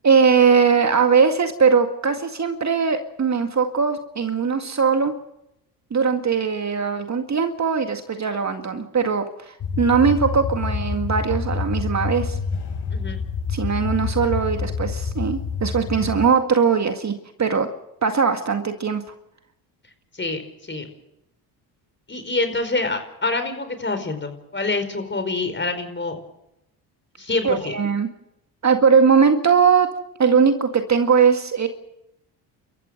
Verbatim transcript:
Eh, a veces, pero casi siempre me enfoco en uno solo durante algún tiempo y después ya lo abandono, pero no me enfoco como en varios a la misma vez, Ujú. sino en uno solo y después, eh, después pienso en otro y así, pero pasa bastante tiempo. Sí, sí. Y, y entonces, a- ¿ahora mismo qué estás haciendo? ¿Cuál es tu hobby ahora mismo cien por ciento? Eh, ay, por el momento, el único que tengo es eh,